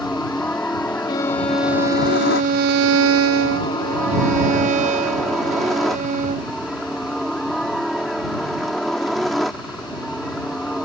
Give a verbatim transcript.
(no speech)